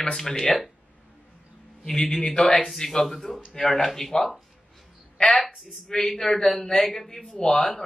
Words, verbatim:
mas maliit. Hindi din ito x is equal to two. They are not equal. X is greater than negative one